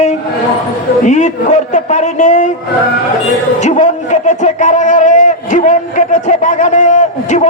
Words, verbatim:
ঈদ করতে পারিনি, জীবন কেটেছে কারাগারে, জীবন কেটেছে বাগানে, জীবন